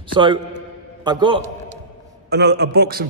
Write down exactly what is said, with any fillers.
So I've got another, a box of